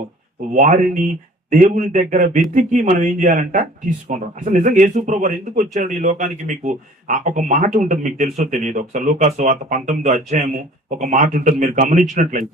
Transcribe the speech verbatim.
వారిని దేవుని దగ్గర వెతికి మనం ఏం చేయాలంట, తీసుకుంటాం. అసలు నిజంగా యేసుప్రభువు వారు ఎందుకు వచ్చాడు ఈ లోకానికి? మీకు ఒక మాట ఉంటుంది, మీకు తెలుసో తెలియదు. ఒకసారి లూకా సువార్త పంతొమ్మిదో అధ్యాయము ఒక మాట ఉంటుంది, మీరు గమనించినట్లయితే